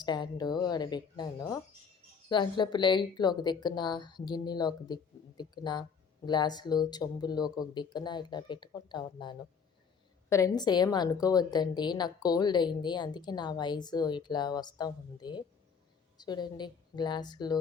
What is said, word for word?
Stand ఆడ పెట్టినాను. దాంట్లో ప్లేట్లు ఒక దిక్కున, గిన్నెలు ఒక దిక్ దిక్కున, గ్లాసులు, చెంబులు ఒక్కొక్క దిక్కున ఇట్లా పెట్టుకుంటా ఉన్నాను. ఫ్రెండ్స్ ఏం అనుకోవద్దండి, నాకు కోల్డ్ అయింది, అందుకే నా వాయిస్ ఇట్లా వస్తూ ఉంది. చూడండి గ్లాసులు